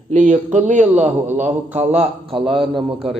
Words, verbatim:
ലിയഖ്ലി അല്ലാഹു അല്ലാഹു ഖള ഖള നമുക്കറിയാം